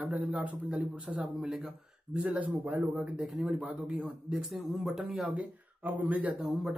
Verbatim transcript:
Snapdragon का आठ सौ पैंतालीस प्रोसेसर आपको मिलेगा। विजुअलाइज मोबाइल होगा कि देखने वाली बात होगी। देख सकते हैं होम बटन ही आगे आपको मिल जाता है। Home button